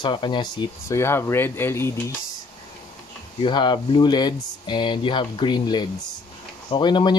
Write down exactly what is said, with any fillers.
sa kanyang seat. So you have red L E Ds, you have blue L E Ds, and you have green L E Ds. Okay naman